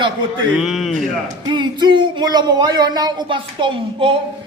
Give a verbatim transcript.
Kote. Mm. Mtu mulomo wayo na ubastompo